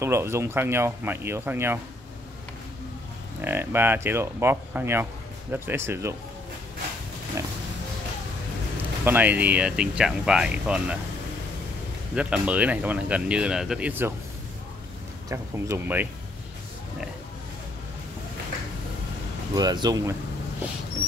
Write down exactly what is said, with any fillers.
tốc độ rung khác nhau, mạnh yếu khác nhau. Đấy, ba chế độ bóp khác nhau, rất dễ sử dụng. Đấy. Con này thì tình trạng vải còn rất là mới này, con này gần như là rất ít dùng, chắc không dùng mấy. Đấy. Vừa rung này,